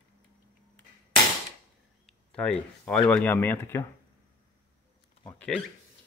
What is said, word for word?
Tá aí, olha o alinhamento aqui, ó. Ok?